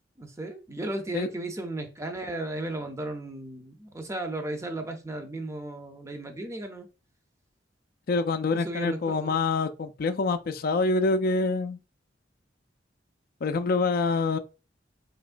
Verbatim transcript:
No sé. Yo la última vez que me hice un escáner, ahí me lo mandaron. O sea, lo revisé en la página del mismo, la misma clínica, ¿no? Pero cuando un Y subían escáner las como cosas. más complejo, más pesado, yo creo que, por ejemplo, para